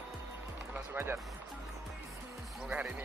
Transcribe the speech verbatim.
Langsung aja. Semoga hari ini